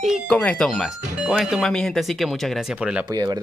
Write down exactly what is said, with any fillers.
Y con esto aún más. Con esto más, mi gente. Así que muchas gracias por el apoyo, de verdad.